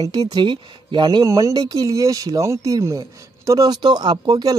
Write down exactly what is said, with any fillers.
तिरानवे यानी मंडे के लिए शिलोंग तीर में। तो दोस्तों आपको क्या